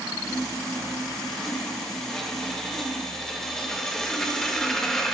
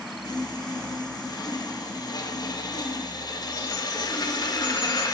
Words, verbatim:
(no speech)